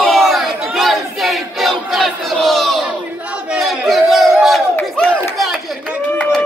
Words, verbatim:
at the Garden State Film Festival.